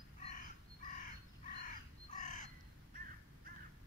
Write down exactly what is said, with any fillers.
(no speech)